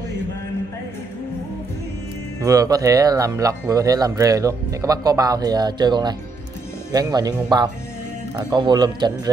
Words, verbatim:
Vừa có thể làm lọc, vừa có thể làm rề luôn. Để các bác có bao thì uh, chơi con này, gắn vào những con bao, à, có volume chỉnh rề.